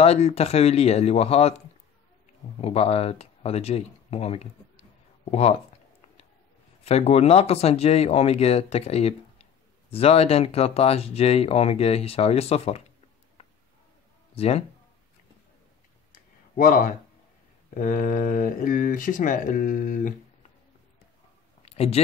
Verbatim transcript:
هاي التخيلية اللي هو هذا، وبعد هذا جي مو أوميجا وهذا، فيقول ناقصا جي أوميجا تكعيب زائدا ثلاثة عشر جي أوميجا يساوي صفر. زين، وراها أه شو اسمه الجي